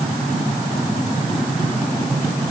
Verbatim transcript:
(no speech)